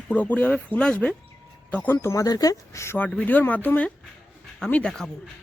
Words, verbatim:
পুরোপুরিভাবে ফুল আসবে তখন তোমাদেরকে শর্ট ভিডিওর মাধ্যমে আমি দেখাবো।